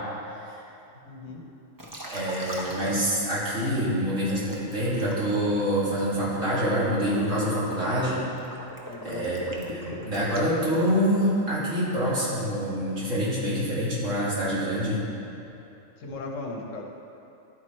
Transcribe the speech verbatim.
É, mas aqui, mudei faz pouco tempo, já tô fazendo faculdade agora, mudei por causa da faculdade. É, daí agora eu tô aqui próximo, diferente, bem diferente, morar na cidade grande. Você morava onde, cara?